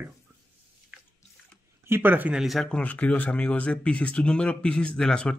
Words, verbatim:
Y para finalizar con los queridos amigos de Piscis, tu número Piscis de la suerte